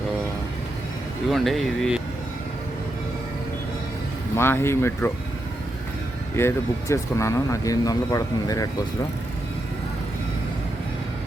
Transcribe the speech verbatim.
ఇదిగోండి, ఇది మాహి మెట్రో. ఇదైతే బుక్ చేసుకున్నాను. నాకు ఎనిమిది వందలు పడుతుంది రెడ్ బస్సులో.